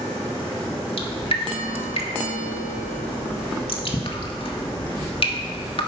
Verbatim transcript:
(no speech)